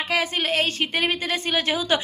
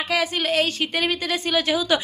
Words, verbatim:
খেয়েছিল এই শীতের ভিতরে ছিল যেহেতু